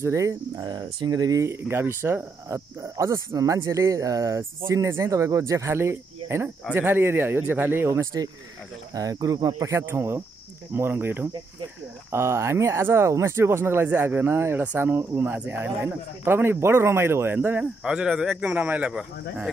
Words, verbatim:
जुरे सिंहदेवी गाविस अझ मान्छेले चिन्ने चाहिँ तपाईको जेफाले हैन जेफाले एरिया हो जेफाले होमस्टे को रूपमा प्रख्यात ठाउँ हो मोरङको यो ठाउँ हामी आज होमस्टे बस्नको लागि चाहिँ आएको हैन एउटा सानो उमा चाहिँ आयो हैन तर पनि बडो रमाइलो भयो हैन त हैन हजुर हजुर एकदम रमाइलो भयो